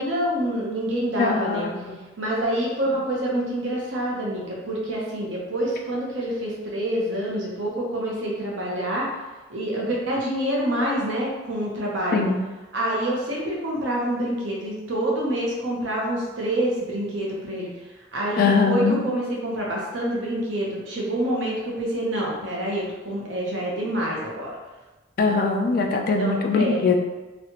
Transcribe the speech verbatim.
Não, ninguém dava, né. Aham. Mas aí foi uma coisa muito engraçada, amiga, porque, assim, depois quando que ele fez três anos e pouco, eu comecei trabalhar e a ganhar dinheiro mais, né, com o trabalho. Sim. Aí eu sempre comprava um brinquedo e todo mês comprava uns três brinquedo para ele. Aí foi que eu Aham. comecei a comprar bastante brinquedo. Chegou um momento que eu pensei: "Não, espera aí, eu tô com eh, já é demais agora". Aham, já tá tendo Então muito é. brinquedo.